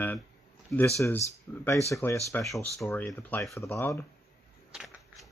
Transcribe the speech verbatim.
Uh, this is basically a special story, The Play for the Bard.